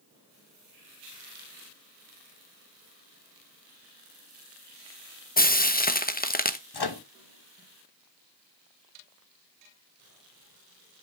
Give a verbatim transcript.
(no speech)